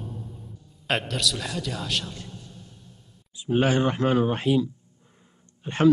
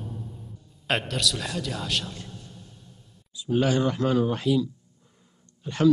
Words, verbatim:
الدرس الحادي عشر. بسم الله الرحمن الرحيم. الحمد